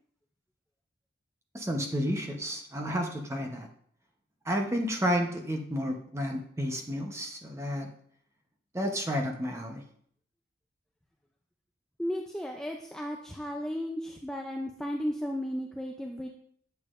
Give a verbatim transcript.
That sounds delicious. I'll have to try that. I've been trying to eat more plant-based meals, so that that's right up my alley. Me too. It's a challenge, but I'm finding so many creative